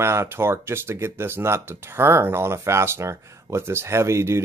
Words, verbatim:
amount of torque just to get this nut to turn on a fastener with this heavy duty